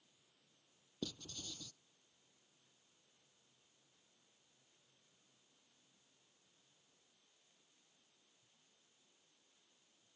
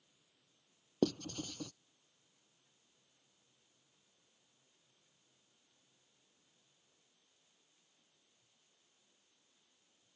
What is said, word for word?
(no speech)